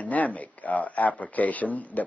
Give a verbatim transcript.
dynamic uh, application that